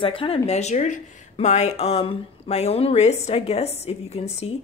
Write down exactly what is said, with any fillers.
I kind of measured my um my own wrist, I guess, if you can see.